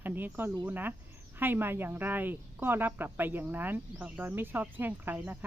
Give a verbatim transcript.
อันนี้ก็รู้นะให้มาอย่างไรก็รับกลับไปอย่างนั้นโดยไม่ชอบแช่งใครนะคะ